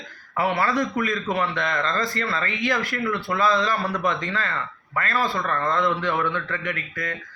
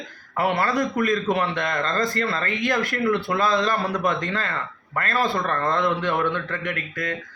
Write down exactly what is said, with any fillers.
அவங்க மனதுக்குள் இருக்கும் அந்த ரகசியம் நிறைய விஷயங்கள் சொல்லாததெல்லாம் வந்து பார்த்திங்கன்னா பயங்கரமாக சொல்கிறாங்க. அதாவது வந்து அவர் வந்து ட்ரக் அடிக்ட்டு,